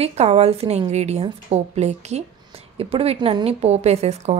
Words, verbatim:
ఇవి కావాల్సిన ఇంగ్రీడియంట్స్ పోపులోకి. ఇప్పుడు వీటిని అన్ని పోపు వేసేసుకోవాలి.